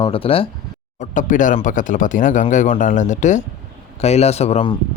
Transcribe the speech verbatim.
மாவட்டத்தில் ஒட்டப்பிடாரம் பக்கத்தில் பார்த்திங்கன்னா கங்கை கொண்டான்ல இருந்துட்டு கைலாசபுரம்